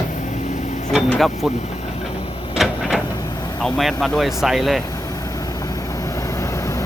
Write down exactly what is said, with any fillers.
ฝุ่นครับฝุ่นเอาแมสมาด้วยใส่เลย